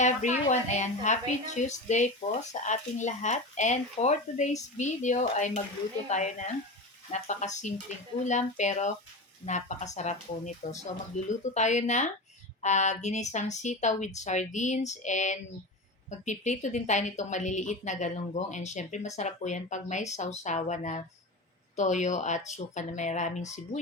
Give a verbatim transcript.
Everyone, ayan, happy Tuesday po sa ating lahat. And for today's video ay magluto tayo ng napakasimpleng ulam pero napakasarap po nito. So magluluto tayo ng uh, ginisang sitaw with sardines and magpiprito din tayo nitong maliliit na galunggong. And syempre masarap po yan pag may sausawa na toyo at suka na may maraming sibuyas.